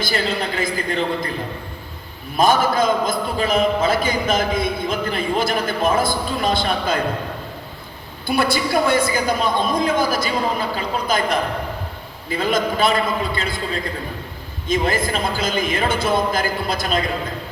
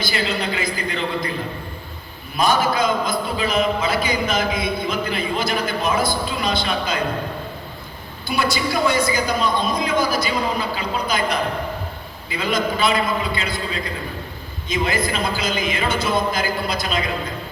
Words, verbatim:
ವಿಷಯಗಳನ್ನು ಗ್ರಹಿಸ್ತಿದ್ದೀರೋ ಗೊತ್ತಿಲ್ಲ. ಮಾದಕ ವಸ್ತುಗಳ ಬಳಕೆಯಿಂದಾಗಿ ಇವತ್ತಿನ ಯುವಜನತೆ ಬಹಳಷ್ಟು ನಾಶ ಆಗ್ತಾ ಇದೆ. ತುಂಬ ಚಿಕ್ಕ ವಯಸ್ಸಿಗೆ ತಮ್ಮ ಅಮೂಲ್ಯವಾದ ಜೀವನವನ್ನು ಕಳ್ಕೊಳ್ತಾ ಇದ್ದಾರೆ. ನೀವೆಲ್ಲ ಪುಟಾಣಿ ಮಕ್ಕಳು ಕೇಳಿಸ್ಕೋಬೇಕಿದೆ. ಈ ವಯಸ್ಸಿನ ಮಕ್ಕಳಲ್ಲಿ ಎರಡು ಜವಾಬ್ದಾರಿ ತುಂಬ ಚೆನ್ನಾಗಿರುತ್ತೆ.